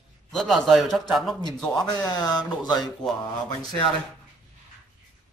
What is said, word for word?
Rất là dày và chắc chắn, nó nhìn rõ cái độ dày của vành xe đây.